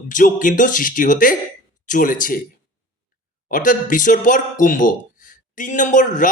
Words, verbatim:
যোগ কিন্তু সৃষ্টি হতে চলেছে, অর্থাৎ বৃষর পর কুম্ভ। তিন নম্বর